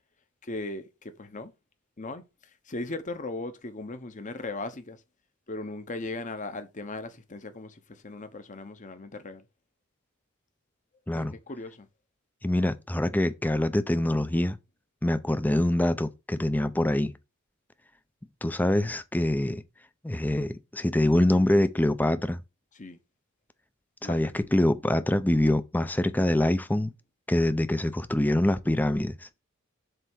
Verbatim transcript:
que, que pues no, no hay. Si hay ciertos robots que cumplen funciones re básicas, pero nunca llegan a la- al tema de la asistencia como si fuesen una persona emocionalmente real. Claro. Es curioso. Y mira, ahora que, que hablas de tecnología, me acordé de un dato que tenía por ahí. Tú sabes que eh, si te digo el nombre de Cleopatra, Sí, ¿sabías que Cleopatra vivió más cerca del iPhone que desde que se construyeron las pirámides?